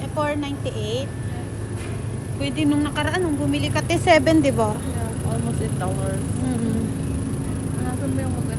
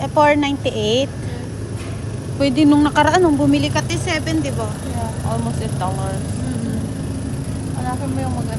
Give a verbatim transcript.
Eh, four ninety-eight. Yes. Pwede nung nakaraan, nung bumili ka T seven, di ba? Yeah. Almost eight hours. Mm-hmm. Hanapin mo yung mag